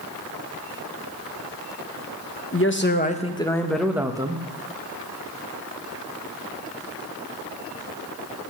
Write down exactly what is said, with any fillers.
Yes, sir, I think that I am better without them.